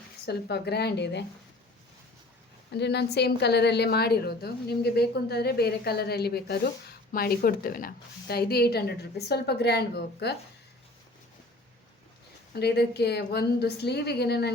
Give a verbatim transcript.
ಸ್ವಲ್ಪ ಗ್ರ್ಯಾಂಡ್ ಇದೆ. ಅಂದರೆ ನಾನು ಸೇಮ್ ಕಲರಲ್ಲೇ ಮಾಡಿರೋದು. ನಿಮಗೆ ಬೇಕು ಅಂತಂದರೆ ಬೇರೆ ಕಲರಲ್ಲಿ ಬೇಕಾದ್ರೂ ಮಾಡಿ ಕೊಡ್ತೇವೆ ನಾವು. ಇದು ಏಯ್ಟ್ ಹಂಡ್ರೆಡ್ ರುಪೀಸ್, ಸ್ವಲ್ಪ ಗ್ರ್ಯಾಂಡ್ ವರ್ಕ್. ಅಂದರೆ ಇದಕ್ಕೆ ಒಂದು ಸ್ಲೀವಿಗೆ ನಾನು